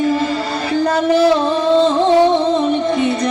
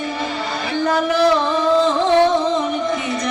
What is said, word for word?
লালন